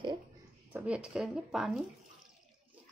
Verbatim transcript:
तब ऐड करेंगे पानी।